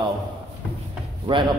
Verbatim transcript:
Right up